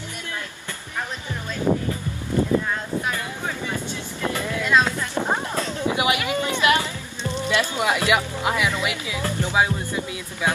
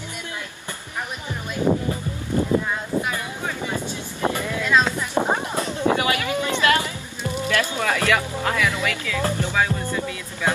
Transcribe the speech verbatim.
And then like I went through the wave thing, and then I started recording my shit. And then I was like, oh. Is that why you freestyle? That's why. Yep. I had Awaken. Nobody would have sent me into battle.